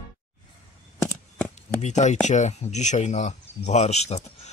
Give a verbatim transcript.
Witajcie dzisiaj na warsztat.